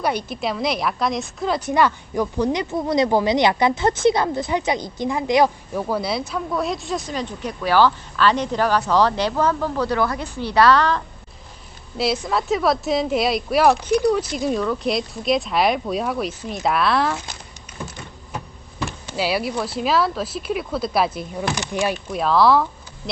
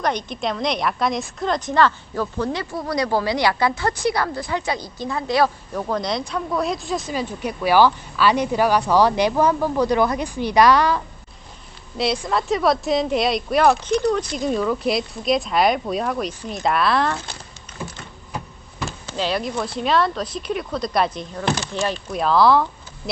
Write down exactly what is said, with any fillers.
가 있기 때문에 약간의 스크러치나 요 본넷 부분에 보면 약간 터치감도 살짝 있긴 한데요. 요거는 참고해 주셨으면 좋겠고요. 안에 들어가서 내부 한번 보도록 하겠습니다. 네, 스마트 버튼 되어 있고요. 키도 지금 요렇게 두 개 잘 보유하고 있습니다. 네, 여기 보시면 또 시큐리 코드까지 이렇게 되어 있고요.